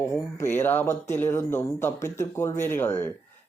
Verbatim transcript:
போகும் பேராபத்திலிருந்தும் தப்பித்துக் கொள்வீர்கள்.